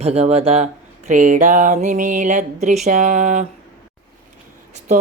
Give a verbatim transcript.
Bhagavata ക്രീഡാനിമീലദൃശ.